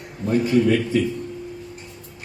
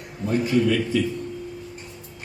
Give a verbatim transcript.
మంచి వ్యక్తి.